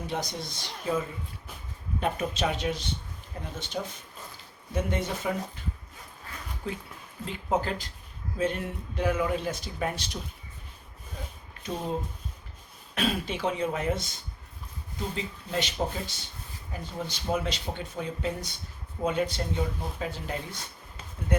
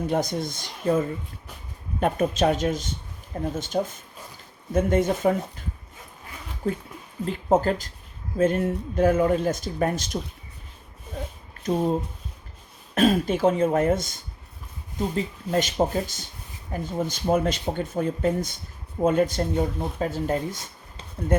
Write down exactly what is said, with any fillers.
glasses, your laptop chargers and other stuff. Then there is a front quick big pocket wherein there are a lot of elastic bands to to take on your wires, two big mesh pockets and one small mesh pocket for your pens, wallets and your notepads and diaries. And then